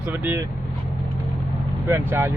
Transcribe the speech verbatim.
สวัสดีเพื่อนชาว